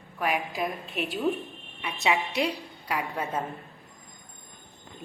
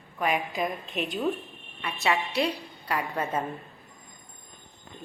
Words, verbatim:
কয়েকটা খেজুর আর চারটে কাঠবাদাম।